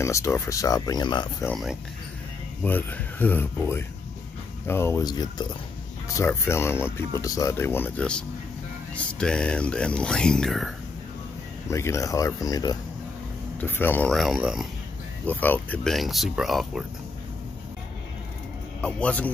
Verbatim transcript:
in the store for shopping and not filming. But, oh boy, I always get to start filming when people decide they want to just stand and linger, making it hard for me to, to film around them without it being super awkward. I wasn't